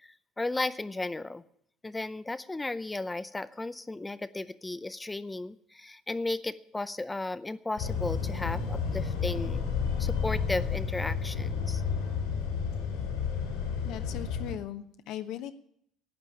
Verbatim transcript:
or life in general. And then that's when I realized that constant negativity is draining and make it possi- um, impossible to have uplifting, supportive interactions. That's so true. I really